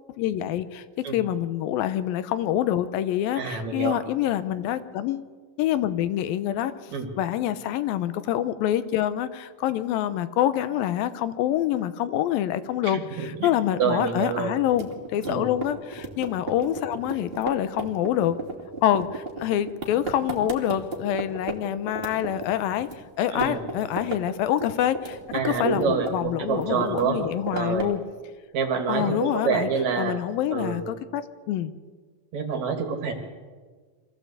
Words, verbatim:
như vậy, cái khi mà Ừm. mình ngủ lại thì mình lại không ngủ được, tại vì á, À, mình hiểu. do giống như là mình đã cảm giác như mình bị nghiện rồi đó. Ừm. Và á nha, sáng nào mình cũng phải uống một ly hết trơn á, có những hôm mà cố gắng là á không uống nhưng mà không uống thì lại không được, rất là mệt Rồi, mỏi, mình uể hiểu rồi. oải luôn, thiệt sự Ừm. luôn á. Nhưng mà uống xong á thì tối lại không ngủ được. Ừ, thì, kiểu, không ngủ được thì lại ngày mai lại uể oải, uể oải, Ừm. uể oải thì lại phải uống cà phê, nó cứ À, phải là đúng một rồi, vòng một cái luẩn vòng quẩn, luẩn tròn, đúng quẩn như không? vậy hoài Rồi, luôn. nghe bạn nói Ờ, thì đúng cũng rồi có á vẻ bạn, như mà là mình hổng biết là có ừm. cái cách ừm. Nghe bạn nói thì có vẻ